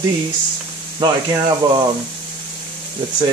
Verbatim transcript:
these. No, I can have um, let's say